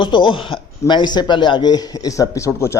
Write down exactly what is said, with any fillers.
दोस्तों मैं इससे पहले आगे इस एपिसोड को